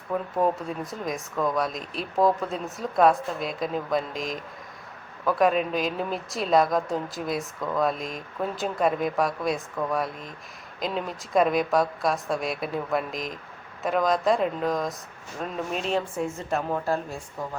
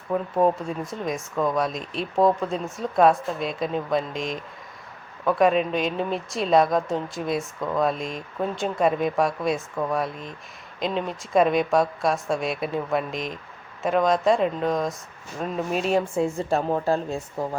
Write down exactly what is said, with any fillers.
Spoon పోపు దినుసులు వేసుకోవాలి. ఈ పోపు దినుసులు కాస్త వేగనివ్వండి. ఒక రెండు ఎండుమిర్చి ఇలాగా తుంచి వేసుకోవాలి. కొంచెం కరివేపాకు వేసుకోవాలి. ఎండుమిర్చి కరివేపాకు కాస్త వేగనివ్వండి. తర్వాత రెండు రెండు మీడియం సైజు టమోటాలు వేసుకోవాలి.